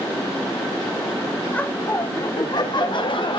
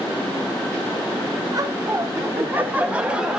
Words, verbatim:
(no speech)